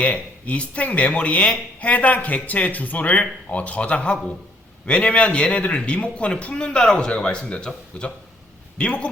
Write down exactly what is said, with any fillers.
이 스택 메모리에 해당 객체의 주소를 어, 저장하고, 왜냐면 얘네들을 리모컨을 품는다라고 저희가 말씀드렸죠. 그죠? 리모컨